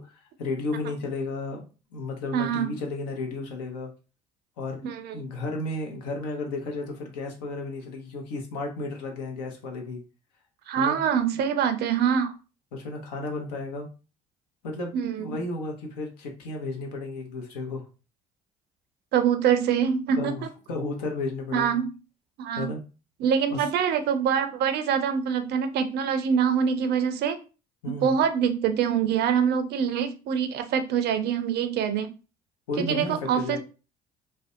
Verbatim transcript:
Radio हाँ, भी नहीं हाँ। चलेगा, मतलब ना टीवी हाँ। चलेगी, ना रेडियो चलेगा। और हुँ, हुँ। घर में घर में अगर देखा जाए तो फिर गैस वगैरह भी नहीं चलेगी क्योंकि स्मार्ट मीटर लग गए हैं गैस वाले भी, है ना? हाँ, सही बात है, हाँ। उसमें ना खाना बन पाएगा, मतलब हुँ, वही होगा कि फिर चिट्ठियाँ भेजनी पड़ेंगी एक-दूसरे को, कबूतर से। कबू कबूतर भेजने हाँ, पड़ेंगे, है हाँ। ना? लेकिन पता बस। है देखो ब बड़ी ज़्यादा हमको लगता है ना टेक्नोलॉज़ी ना होने की वज़ह से हुँ, बहुत दिक्कतें होंगी यार, हम लोगों की लाइफ़ पूरी इफ़ेक्ट हो जाएगी, हम ये कह दें। पूरी क्योंकि दुनिया देखो अफ़ेक्ट हो ऑफ़िस जाएगी।